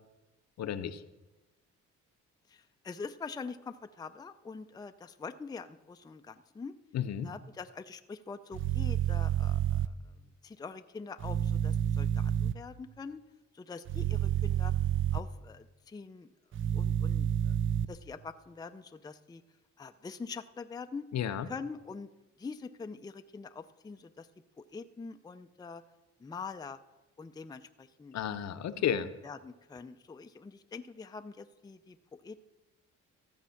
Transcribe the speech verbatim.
oder nicht? Es ist wahrscheinlich komfortabler und, äh, das wollten wir ja im Großen und Ganzen, ne? Mhm. Wie das alte Sprichwort so geht, äh, äh, „Zieht eure Kinder auf, sodass sie Soldaten werden können“, sodass die ihre Kinder auf äh, ziehen und und, äh, dass sie erwachsen werden, sodass sie, äh, Wissenschaftler werden Ja. können. Und diese können ihre Kinder aufziehen, sodass sie Poeten und, äh, Maler und dementsprechend, äh, Ah, okay. werden können. So ich und ich denke, wir haben jetzt die die Poeten